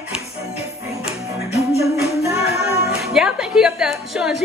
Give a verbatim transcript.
Y'all think he up there showing